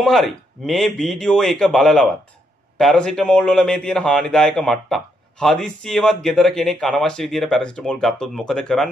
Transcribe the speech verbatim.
හරි මේ වීඩියෝ එක බලලවත් පැරසිටමෝල් වල මේ තියෙන හානිදායක මට්ටම් හදිස්සියවත් ගෙදර කෙනෙක් අනවශ්‍ය විදියට පැරසිටමෝල් ගත්තොත් මොකද කරන්නේ?